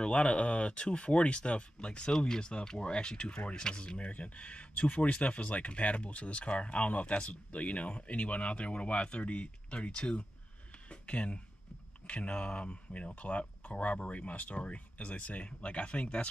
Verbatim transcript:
A lot of uh two forty stuff, like Sylvia stuff, or actually two forty since it's American. two forty stuff is like compatible to this car. I don't know if that's, you know, anyone out there with a Y thirty thirty-two can can um you know corroborate my story, as I say. Like, I think that's